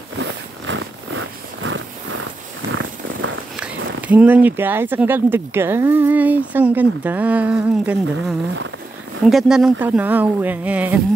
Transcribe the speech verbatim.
Tingnan nyo guys, ang ganda guys, ang ganda, ang ganda, ang ganda ng tanawin.